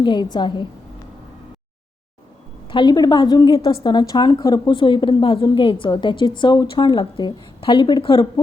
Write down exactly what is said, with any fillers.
घ्यायचं आहे. थालीपीठ भाजून घेत असताना छान खरपूस होईपर्यंत भाजून घ्यायचं, त्याची चव छान लागते. थालीपीठ खरपूस